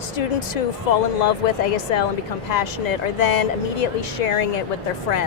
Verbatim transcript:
Students who fall in love with A S L and become passionate are then immediately sharing it with their friends.